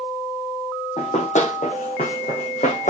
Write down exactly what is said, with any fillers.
(no speech)